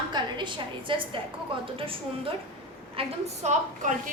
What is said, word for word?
কালারের শাড়ি, জাস্ট দেখো কতটা সুন্দর, একদম সফট কোয়ালিটি